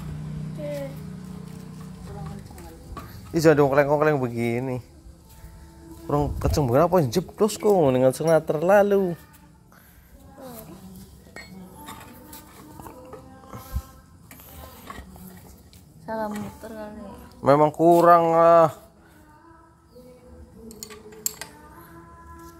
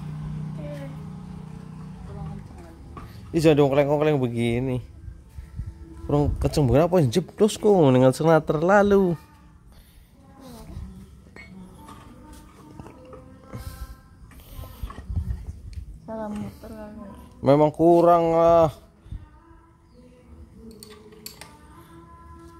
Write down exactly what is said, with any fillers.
Ini jangan kongkleng-kongkleng begini. Kurang kenceng banget apa yang jeblos kok dengan senat terlalu. Salah muter kali. Memang kurang lah.